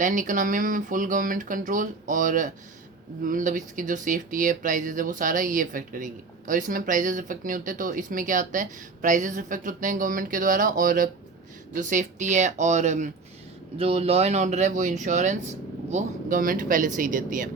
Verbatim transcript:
Then economy में full government control और मतलब इसकी जो सेफ्टी है, प्राइजेज है, वो सारा ये इफेक्ट करेगी। और इसमें प्राइजेज इफेक्ट नहीं होते, तो इसमें क्या आता है, प्राइजेज इफेक्ट होते हैं गवर्नमेंट के द्वारा, और जो सेफ्टी है और जो लॉ एंड ऑर्डर है वो इंश्योरेंस वो गवर्नमेंट पहले से ही देती है।